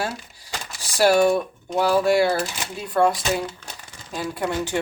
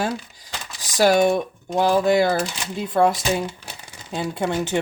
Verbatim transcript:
So while they are defrosting and coming to